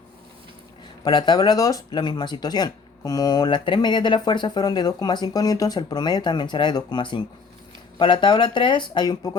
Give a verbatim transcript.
Para la tabla dos, la misma situación. Como las tres medidas de la fuerza fueron de dos coma cinco newtons, el promedio también será de dos coma cinco. Para la tabla tres hay un poco